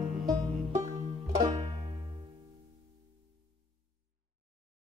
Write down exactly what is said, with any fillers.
(no speech)